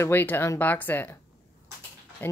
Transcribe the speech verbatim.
Wait to unbox it.